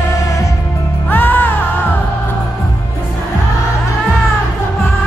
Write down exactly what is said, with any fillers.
(no speech)